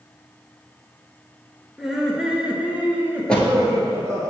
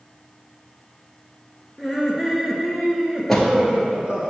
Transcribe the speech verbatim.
(no speech)